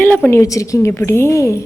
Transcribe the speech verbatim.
என்ன பண்ணி வச்சிருக்கீங்க இப்படி?